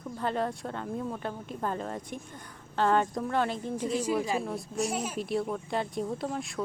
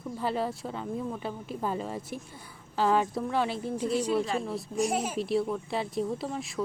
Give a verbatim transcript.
খুব ভালো আছো আর আমিও মোটামুটি ভালো আছি। আর তোমরা অনেক দিন থেকেই বলছো নোজ ব্লোয়িং ভিডিও করতে, আর যেহেতু আমার